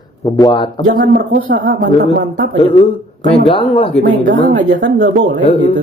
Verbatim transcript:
ngebuat jangan merkosa, mantap-mantap aja. Heeh. Megang lah gitu. Megang aja kan nggak boleh gitu.